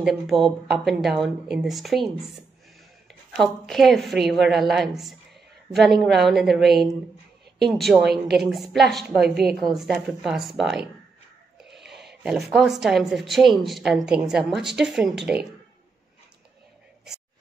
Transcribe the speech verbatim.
them bob up and down in the streams. How carefree were our lives, running around in the rain, enjoying getting splashed by vehicles that would pass by. Well, of course, times have changed and things are much different today.